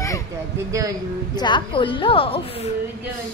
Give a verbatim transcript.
যা করলো।